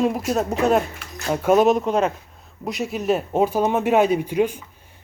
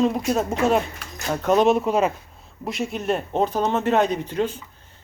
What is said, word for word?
Bu kadar bu kadar kalabalık olarak bu şekilde ortalama bir ayda bitiriyoruz.